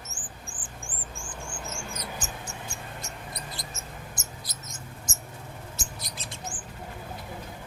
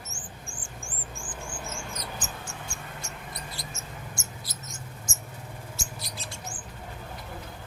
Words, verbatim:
(no speech)